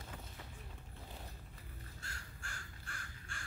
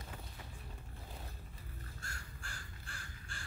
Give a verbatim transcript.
(no speech)